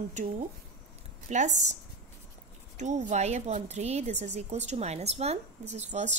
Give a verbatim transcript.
two plus two y upon three, this is equals to minus one. This is first